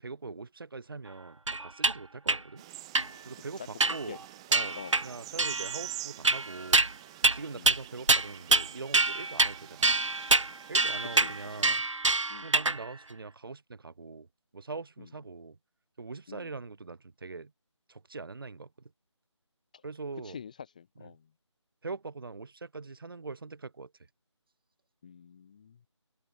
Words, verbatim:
백억 받고 오십 살까지 살면 다 쓰지도 못할 것 같거든. 그래서 백억 받고 어, 어. 그냥 차라리 내 하고 싶은 거 다 하고 지금 나 당장 백억 받았는데 이런 것도 일도 안 해도 되잖아. 일도 안 하고 그냥 그냥 당장 나가서 그냥 가고 싶은 데 가고 뭐 사고 싶으면 사고 오십 살이라는 것도 난 좀 되게 적지 않은 나이인 것 같거든. 그래서 그치 사실. 어. 백억 받고 난 오십 살까지 사는 걸 선택할 것 같아. 음.